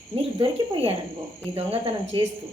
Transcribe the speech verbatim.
మీరు దొరికిపోయారనుకో ఈ దొంగతనం చేస్తూ,